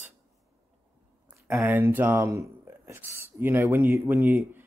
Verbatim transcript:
And um, it's, you know, when you when you